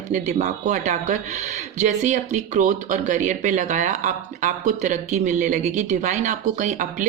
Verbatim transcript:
अपने दिमाग को हटाकर जैसे ही अपनी ग्रोथ और करियर पे लगाया, आप आपको तरक्की मिलने लगेगी। डिवाइन आपको कहीं अपलिफ्ट